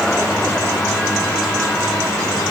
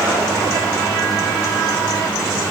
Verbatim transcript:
(no speech)